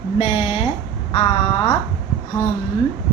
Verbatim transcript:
मैं, आप, हम,